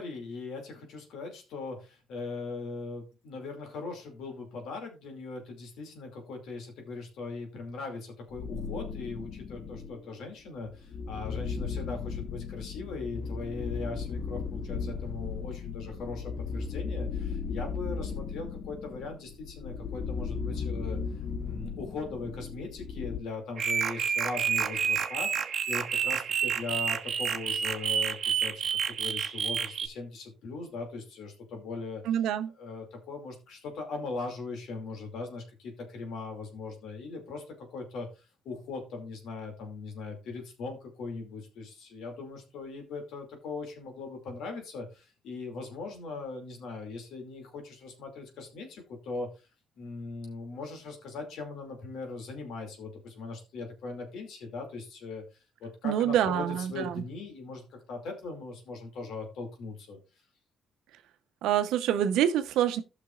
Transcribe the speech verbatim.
И я тебе хочу сказать, что, э, наверное, хороший был бы подарок для нее. Это действительно какой-то, если ты говоришь, что ей прям нравится такой уход, и учитывая то, что это женщина, а женщина всегда хочет быть красивой, и твоя свекровь, получается, этому очень даже хорошее подтверждение, я бы рассмотрел какой-то вариант, действительно, какой-то, может быть, э, уходовой косметики, для, там же есть разные возраста, и вот как раз-таки для такого уже, получается, как ты говоришь, возраста семьдесят плюс, да, то есть э, что-то более Ну да. э, такое, может, что-то омолаживающее, может, да, знаешь, какие-то крема, возможно, или просто какой-то уход, там, не знаю, там, не знаю, перед сном какой-нибудь. То есть я думаю, что ей бы это такое очень могло бы понравиться. И, возможно, не знаю, если не хочешь рассматривать косметику, то м, можешь рассказать, чем она, например, занимается. Вот, допустим, она, ж, я так понимаю, на пенсии, да, то есть э, вот как Ну она да, проводит свои да. дни, и, может, как-то от этого мы сможем тоже оттолкнуться. А, слушай, вот здесь вот сложнее.